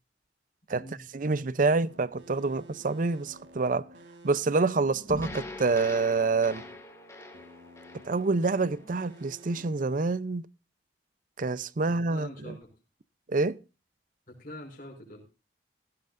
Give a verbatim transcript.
كانت السي دي مش بتاعي، فكنت واخده من واحد صاحبي بس كنت بلعب. بس اللي انا خلصتها كانت آه، كانت اول لعبه جبتها على البلاي ستيشن زمان. كان هتلاقي اسمها انشارتد. ايه؟ هتلاقي انشارتد.